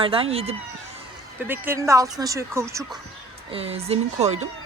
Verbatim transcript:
Yedim. Bebeklerin de altına şöyle kauçuk e, zemin koydum.